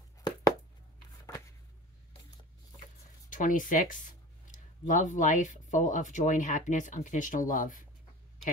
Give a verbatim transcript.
twenty-six. Love life full of joy and happiness, unconditional love.